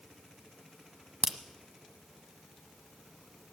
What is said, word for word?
(no speech)